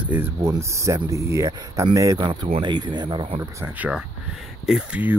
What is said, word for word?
is one seventy here. That may have gone up to one eighty now, not one hundred percent sure. If you